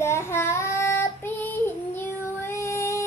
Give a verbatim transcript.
The